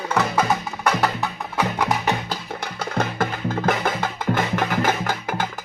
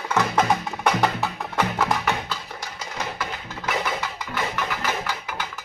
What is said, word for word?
(no speech)